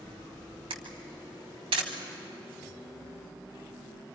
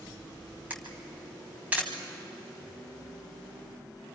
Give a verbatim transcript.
(no speech)